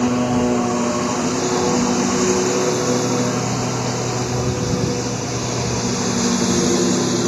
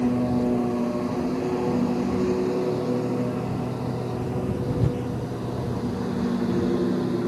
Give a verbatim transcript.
(no speech)